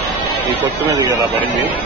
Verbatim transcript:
ఈ కొట్టు మీద కదా పడింది.